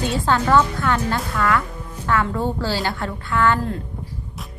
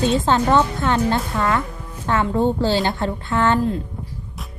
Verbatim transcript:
สีสันรอบคันนะคะตามรูปเลยนะคะทุกท่าน